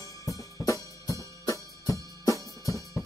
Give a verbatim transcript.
(no speech)